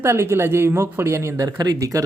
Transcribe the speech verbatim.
તાલીકેલા જેવી મગફળીની અંદર ખરીદી કરવી।